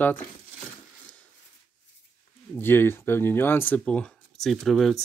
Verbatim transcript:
Є певні нюанси по цій прививці.